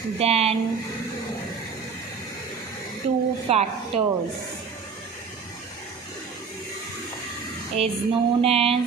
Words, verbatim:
than two factors is known as